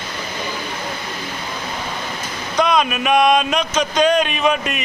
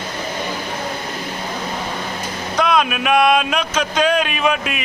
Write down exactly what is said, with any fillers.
ਧੰਨ ਨਾਨਕ ਤੇਰੀ ਵੱਡੀ